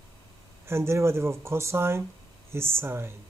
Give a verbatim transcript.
and derivative of cosine is sine.